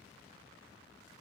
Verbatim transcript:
(no speech)